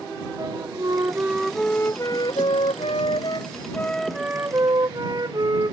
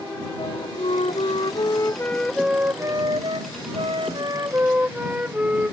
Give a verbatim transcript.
(no speech)